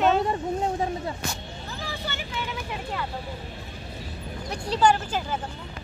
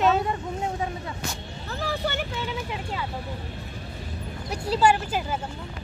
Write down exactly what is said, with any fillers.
उधर घूमने उधर में जा। मैं उस वाले पेड़ में चढ़ के आता हूँ। पिछली बार भी चढ़ रहा था।